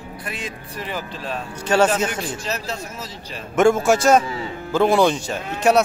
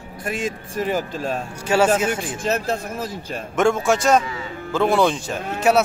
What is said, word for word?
qirq yetti so'rayaptilar. Ikkalasiga qirq yetti. Bittasi o'n oltinchi. Biri buqacha, biri o'n oltinchi. Ikkalasi